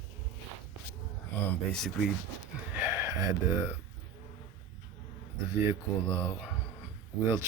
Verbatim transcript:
Um, basically, I had the the vehicle uh, wheel